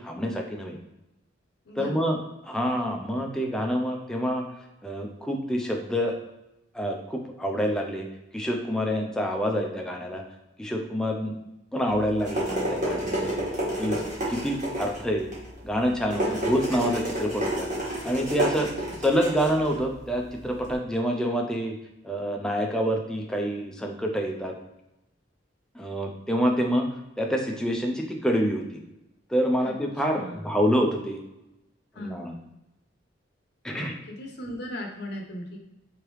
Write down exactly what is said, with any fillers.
थांबण्यासाठी नव्हे. तर बरं. मग हां, मग ते गाणं मग तेव्हा अ, खूप ते शब्द अ, खूप आवडायला लागले. किशोर कुमार यांचा आवाज आहे त्या गाण्याला. किशोर कुमार पण आवडायला लागले मला त्या गाण्याचे, की किती अर्थ आहे. गाणं छान होतं. दोस्त नावाचा चित्रपट होता आणि ते असं सलग गाणं नव्हतं. त्या चित्रपटात जेव्हा-जेव्हा ते अ, नायकावरती काही संकटं येतात अ, तेव्हा ते मग त्या-त्या सिच्युएशनची ती कडवी होती. तर मला ते फार अच्छा. भावलं होतं ते हां. गाणं. किती सुंदर आठवण आहे तुमची.